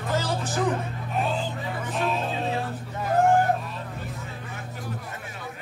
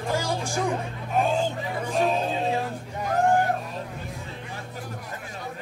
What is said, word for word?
Twee op persoon.